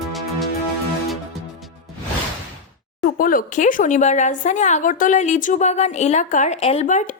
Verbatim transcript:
উপলক্ষে শনিবার রাজধানী আগরতলা লিচুবাগান এলাকার অ্যালবার্ট